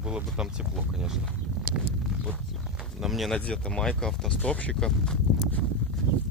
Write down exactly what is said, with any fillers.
Было бы там тепло, конечно. Вот на мне надета майка автостопщика.